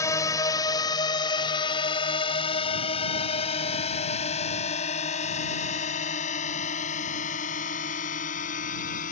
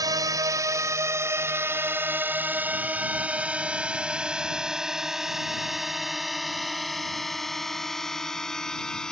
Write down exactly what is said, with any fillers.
(no speech)